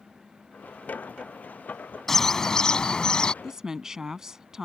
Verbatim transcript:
The cement shafts